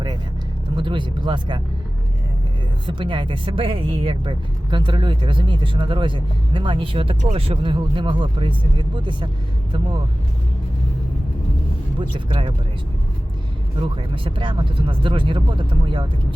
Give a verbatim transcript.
время. Тому, друзі, будь ласка, зупиняйте себе і якби контролюйте. Розумієте, що на дорозі немає нічого такого, щоб не могло відбутися. Тому будьте вкрай обережні. Рухаємося прямо. Тут у нас дорожні роботи, тому я отаким